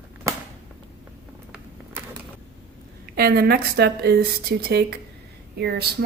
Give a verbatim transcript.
And the next step is to take your small